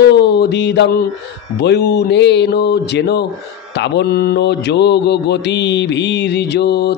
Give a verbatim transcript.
দিদং বয়ুনেন যেন তাবন্য যোগ গতি ভীর্য